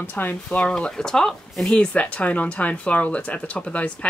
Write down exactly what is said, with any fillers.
tone floral at the top, and here's that tone on tone floral that's at the top of those pages.